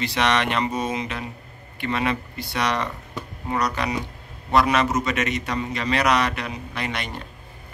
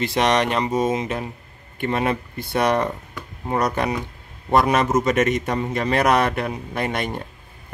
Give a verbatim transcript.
bisa nyambung dan gimana bisa mengeluarkan warna berubah dari hitam hingga merah dan lain-lainnya.